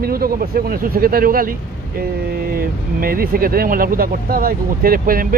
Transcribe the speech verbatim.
minuto conversé con el subsecretario Gali, eh, me dice que tenemos la ruta cortada y como ustedes pueden ver